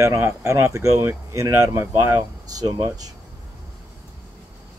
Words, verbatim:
I don't have, I don't have to go in and out of my vial so much.